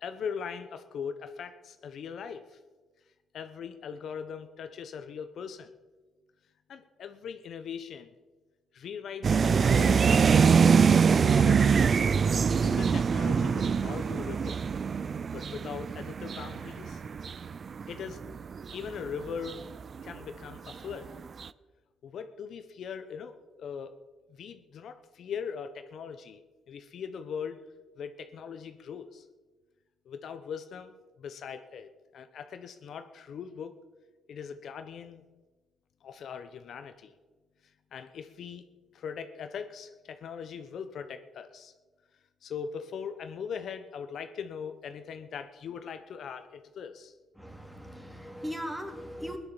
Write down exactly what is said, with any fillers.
Every line of code affects a real life. Every algorithm touches a real person. And every innovation rewrites history. And technology is also a river, but without ethical boundaries, it is even a river can become a flood. What do we fear? You know, uh, we do not fear uh, technology. We fear the world where technology grows without wisdom beside it. And ethics is not rule book; it is a guardian of our humanity. And if we protect ethics, technology will protect us. So before I move ahead, I would like to know anything that you would like to add into this. Yeah, you